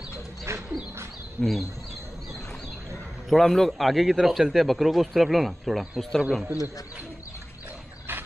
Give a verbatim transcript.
थोड़ा हम लोग आगे की तरफ चलते हैं, बकरों को उस तरफ लो ना, थोड़ा उस तरफ लो ना।